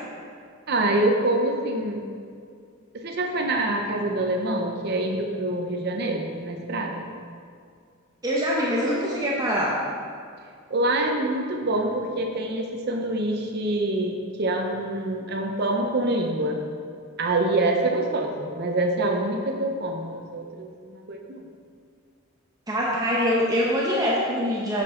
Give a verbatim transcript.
Ah, eu como assim. Você já foi na Casa do Alemão, que é indo pro Rio de Janeiro, na estrada? Eu já vi, mas eu nunca cheguei a parar. Lá é muito bom porque tem esse sanduíche que é um, é um pão com língua. Aí essa é gostosa, mas essa é a única que eu como. As outras não aguento não. Cara, cara, eu, eu vou direto pro Rio de Janeiro.